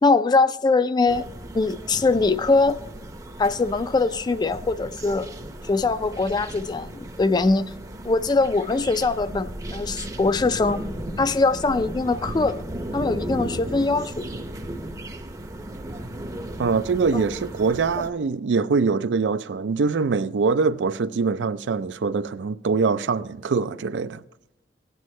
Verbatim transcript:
那我不知道是因为你是理科还是文科的区别，或者是学校和国家之间的原因。我记得我们学校的本博士生，他是要上一定的课的，他们有一定的学分要求。呃，这个也是国家也会有这个要求的。你就是美国的博士，基本上像你说的，可能都要上点课之类的。